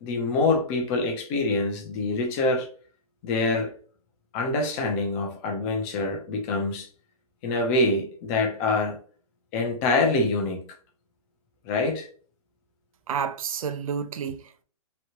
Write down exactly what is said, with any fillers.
the more people experience, the richer their understanding of adventure becomes in a way that are entirely unique, right? Absolutely.